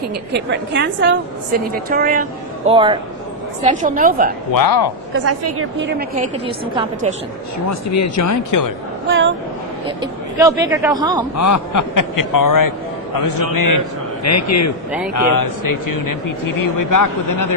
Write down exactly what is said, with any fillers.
At Cape Breton Canso, Sydney Victoria, or Central Nova. Wow. Because I figured Peter MacKay could use some competition. She wants to be a giant killer. Well, if, if go big or go home. Oh, all right. Well, this is me. Thank you. Thank you. Uh, stay tuned. M P T V will be back with another